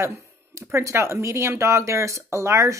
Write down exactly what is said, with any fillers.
printed out a medium dog. There's a large